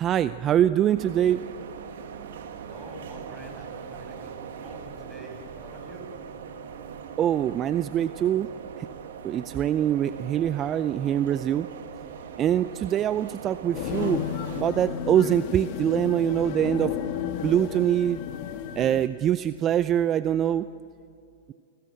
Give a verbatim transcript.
Hi, how are you doing today? Oh, mine is great too. It's raining re- really hard here in Brazil. And today I want to talk with you about that Ozempic dilemma, you know, the end of gluttony, uh, guilty pleasure, I don't know.